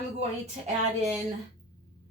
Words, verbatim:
I'm going to add in